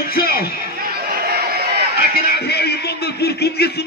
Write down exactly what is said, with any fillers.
I cannot hear you, Mongol Burkun.